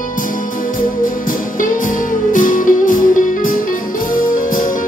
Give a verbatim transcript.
(no speech)